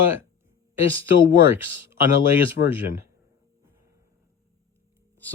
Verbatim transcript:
But it still works on the latest version.